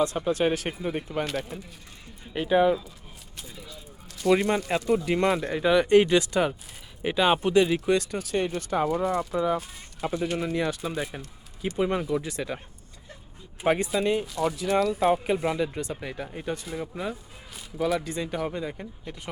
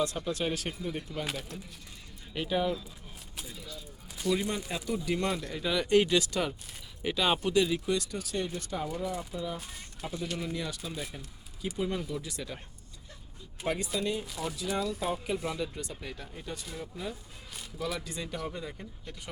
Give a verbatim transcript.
আপনারা চাইলে সে কিন্তু দেখতে পারেন। দেখেন এইটার পরিমাণ এত ডিমান্ড এটা এই ড্রেসটার, এটা আপুদের রিকোয়েস্ট হচ্ছে এই ড্রেসটা আবারও আপনারা আপনাদের জন্য নিয়ে আসলাম। দেখেন কি পরিমাণ গর্জিয়াস, এটা Pakistani original Tawakkal branded dress. আপনি এটা এটা হচ্ছে আপনার গলার ডিজাইনটা হবে, দেখেন এটা